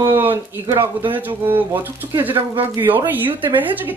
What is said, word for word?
익으라고도 해주고 뭐 촉촉해지라고 하기 여러 이유 때문에 해주기